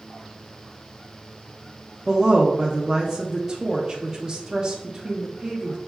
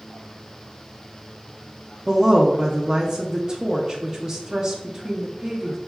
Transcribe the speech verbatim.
Below, by the lights of the torch which was thrust between the paving